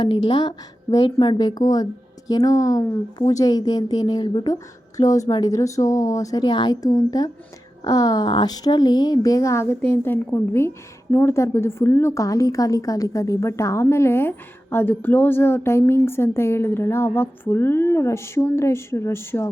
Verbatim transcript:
ಇಲ್ಲ, ವೆಯ್ಟ್ ಮಾಡಬೇಕು, ಅದು ಏನೋ ಪೂಜೆ ಇದೆ ಅಂತ ಏನು ಹೇಳ್ಬಿಟ್ಟು ಕ್ಲೋಸ್ ಮಾಡಿದರು. ಸೊ ಸರಿ ಆಯಿತು ಅಂತ ಅಷ್ಟರಲ್ಲಿ ಬೇಗ ಆಗುತ್ತೆ ಅಂತ ಅಂದ್ಕೊಂಡ್ವಿ. ನೋಡ್ತಾ ಇರ್ಬೋದು ಫುಲ್ಲು ಖಾಲಿ ಖಾಲಿ ಖಾಲಿ ಖಾಲಿ. ಬಟ್ ಆಮೇಲೆ ಅದು ಕ್ಲೋಸ್ ಟೈಮಿಂಗ್ಸ್ ಅಂತ ಹೇಳಿದ್ರಲ್ಲ, ಅವಾಗ ಫುಲ್ ರಶ್ಶು ಅಂದರೆ ರಶ್ಶು